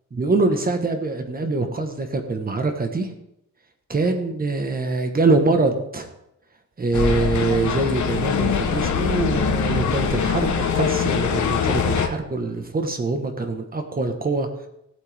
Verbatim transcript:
بيقولوا ان سعد بن ابي وقاص ده كان في المعركه دي كان جاله مرض زي اللي كانت الحرب الفرس كانت الحرب الفرس وهم كانوا من اقوى القوى